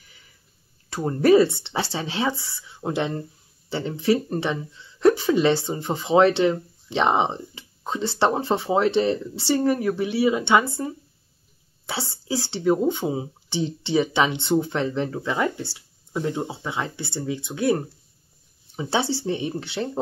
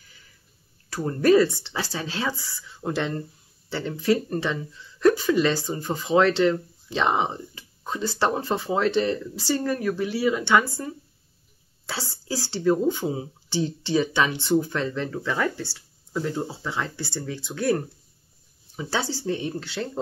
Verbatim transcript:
tun willst, was dein Herz und dein, dein Empfinden dann hüpfen lässt und vor Freude, ja, du könntest dauernd vor Freude singen, jubilieren, tanzen, das ist die Berufung, die dir dann zufällt, wenn du bereit bist und wenn du auch bereit bist, den Weg zu gehen. Und das ist mir eben geschenkt worden.